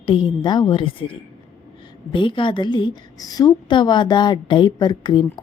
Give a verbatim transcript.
ಬಟ್ಟೆಯಿಂದ ಒರೆಸಿರಿ. ಬೇಕಾದಲ್ಲಿ ಸೂಕ್ತವಾದ ಡೈಪರ್ ಕ್ರೀಮ್